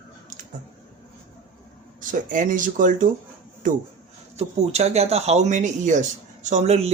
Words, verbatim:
So N is equal to to. तो पूछा क्या था, हाउ मेनी ईयर्स, सो हम लोग